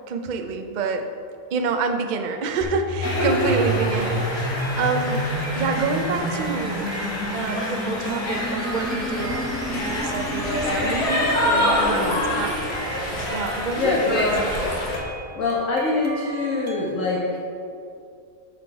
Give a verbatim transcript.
completely, but you know, I'm beginner. Completely beginner. Um, yeah, going back to uh, the whole topic of what we do. Yeah, well, well, I get into like